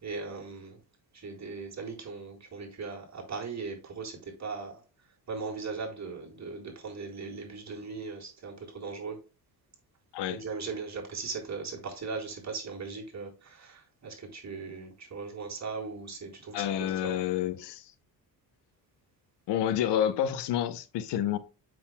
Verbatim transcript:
Et euh, j'ai des amis qui ont, qui ont vécu à, à Paris et pour eux, c'était pas vraiment envisageable de, de, de prendre les, les- les bus de nuit, euh, c'était un peu trop dangereux. Donc Ouais. j'aime- j'aime bien- j'apprécie cette, cette partie-là. Je sais pas si en Belgique, euh, est-ce que tu, tu rejoins ça ou c'est, tu trouves que c'est un peu différent? Euh, on va dire euh, pas forcément spécialement.